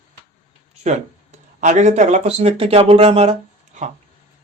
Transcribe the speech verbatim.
चलो आगे जाते अगला क्वेश्चन देखते हैं क्या बोल रहा है हमारा। हाँ